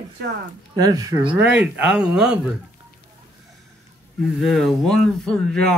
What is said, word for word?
Good job. That's great. I love it. You did a wonderful job.